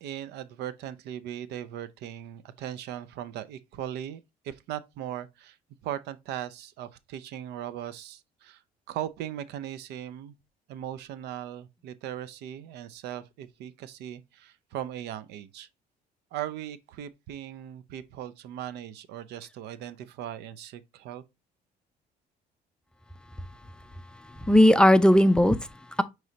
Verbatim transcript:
inadvertently be diverting attention from the equally, if not more, important task of teaching robust coping mechanism, emotional literacy, and self efficacy from a young age? Are we equipping people to manage or just to identify and seek help? We are doing both.